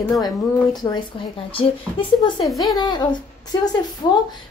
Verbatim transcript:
Não é muito, não é escorregadio. E se você vê, né, se você for